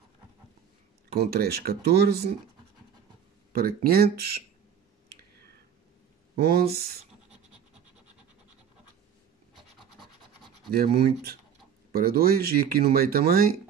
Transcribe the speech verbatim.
com três, catorze, para quinhentos, onze, é muito, para dois, e aqui no meio também,